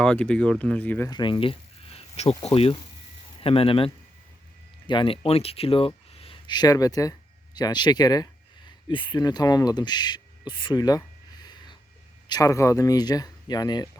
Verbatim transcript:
Yağ gibi, gördüğünüz gibi rengi çok koyu. Hemen hemen yani on iki kilo şerbete, yani şekere üstünü tamamladım suyla. Çarkaladım iyice. Yani